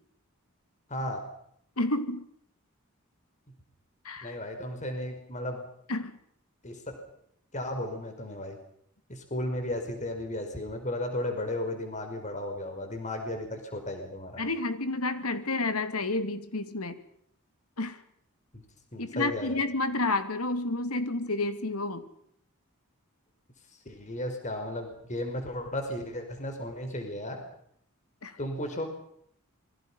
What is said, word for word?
हाँ। नहीं भाई, तुमसे नहीं मतलब इस क्या बोलूं मैं तुम्हें भाई, स्कूल में भी ऐसी थे, अभी भी ऐसी हो। मेरे को लगा थोड़े बड़े हो गए, दिमाग भी बड़ा हो गया होगा, दिमाग भी अभी तक छोटा ही है तुम्हारा। अरे हंसी मजाक करते रहना चाहिए बीच बीच में। इतना सही कह रहे सीरियस हो। मत रहा करो, शुरू से तुम सीरियस ही हो। सीरियस क्या मतलब, गेम में थोड़ा सीरियसनेस होनी चाहिए यार। तुम पूछो।